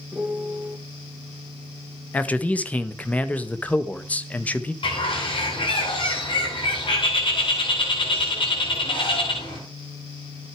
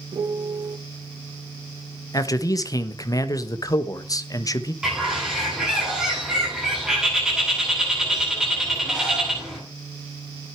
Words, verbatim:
After these came the commanders of the cohorts and tribute.